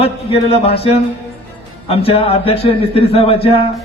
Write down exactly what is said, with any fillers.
केलेलं भाषण आमच्या अध्यक्ष मिस्त्री साहेबांच्या